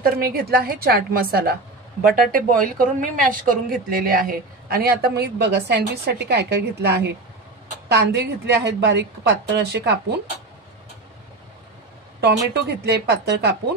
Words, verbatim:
तर मी घेतला आहे चाट मसाला, बटाटे बॉईल करून मी मॅश करून घेतलेले आहे। आणि आता मी बघा सँडविच साठी काय काय घेतलं आहे। कांदे घेतले आहेत बारीक पातळ असे कापून, टोमॅटो घेतले पातळ कापून,